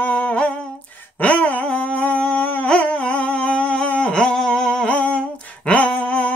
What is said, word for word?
(no speech)